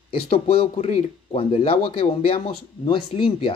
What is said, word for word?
Esto puede ocurrir cuando el agua que bombeamos no es limpia